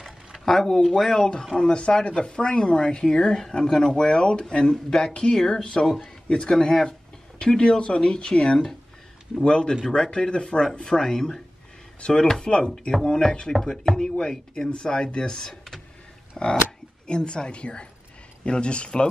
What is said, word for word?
I will weld on the side of the frame right here. I'm going to weld, and back here, so it's going to have two deals on each end welded directly to the front frame, so it'll float. It won't actually put any weight inside this, uh, inside here. It'll just float.